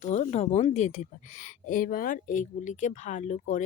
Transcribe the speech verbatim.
লবণ দিয়ে দেব। এবার এইগুলিকে ভালো করে